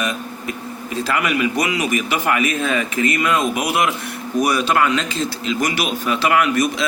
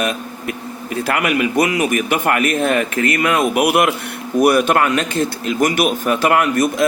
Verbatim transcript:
بتتعمل من البن وبيتضاف عليها كريمه وبودر وطبعا نكهه البندق، فطبعا بيبقى